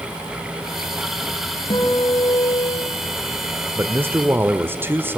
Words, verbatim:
But Mister Wally was too